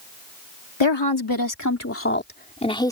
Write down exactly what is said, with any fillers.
There Hans bid us come to a halt, and hasten